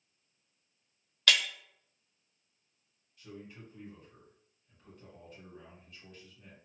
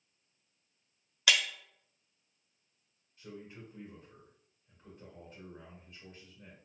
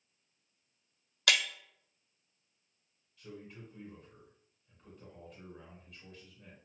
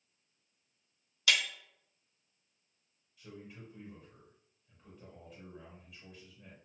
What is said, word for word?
So he took leave of her, and put the halter round his horse's neck.